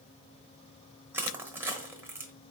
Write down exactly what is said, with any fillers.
(no speech)